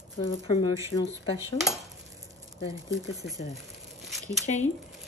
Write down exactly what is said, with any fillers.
A little promotional special. I think this is a keychain.